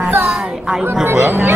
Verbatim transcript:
Bye. I